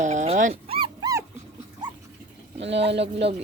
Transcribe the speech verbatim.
Yan. Malalaglag